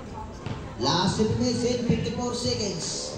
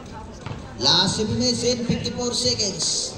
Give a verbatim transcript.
Last seven minutes and fifty-four seconds.